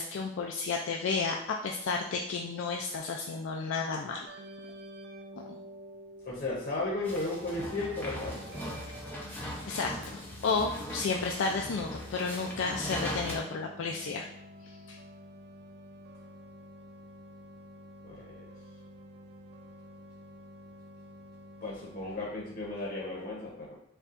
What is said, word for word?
que un policía te vea a pesar de que no estás haciendo nada malo. O sea, salgo y me veo un policía y por la casa. Exacto. O siempre estar desnudo, pero nunca ser detenido por la policía. Pues, pues supongo que al principio me daría vergüenza, pero...